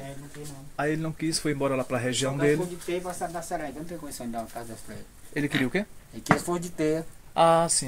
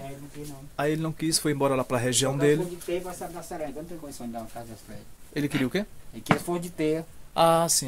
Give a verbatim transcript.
É, não tem, não. Aí ele não quis, foi embora lá pra região dele. De teia, vai sair da Serra, não tem condição de dar uma casa dessa. Ele queria o quê? Ele queria forro de teia. Ah, sim.